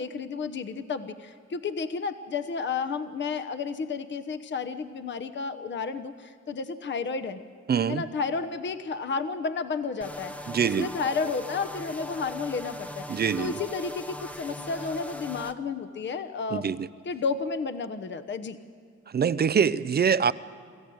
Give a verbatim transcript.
देख रही थी वो जी रही थी तब भी। क्योंकि देखिए ना जैसे अ, हम मैं अगर इसी तरीके से एक शारीरिक बीमारी का उदाहरण दूँ, तो जैसे थायरॉइड है, है ना? हुँ। थायरॉइड में भी एक ह हार्मोन बनना बंद हो जाता है, जी, जी। इसलिए थायरॉइड होता है और फिर हमें वो हार्मोन लेना पड़ता है। जी, तो जी। इसी तरीके की कुछ समस्या जो है वो दिमाग में होती है अ, जी, जी। कि डोपामाइन बनना बंद हो जाता है। जी। नहीं देखिए, ये आ